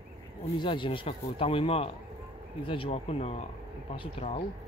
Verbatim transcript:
Onizade, nós cá, o tamanho ma, onizade joga com na passo trau.